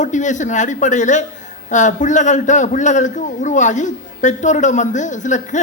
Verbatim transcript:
motivation அடிப்படையிலே பிள்ளைகள்கிட்ட பிள்ளைகளுக்கு உருவாகி பெற்றோரிடம் வந்து சில